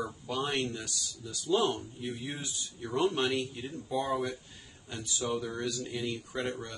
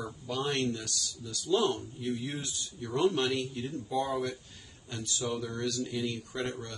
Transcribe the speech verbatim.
buying this this loan. You used your own money, you didn't borrow it, and so there isn't any credit risk.